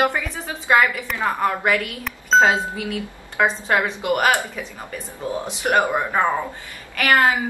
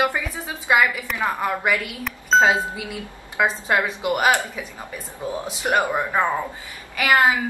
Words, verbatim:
Don't forget to subscribe if you're not already, because we need our subscribers to go up, because, you know, business is a little slow right now. And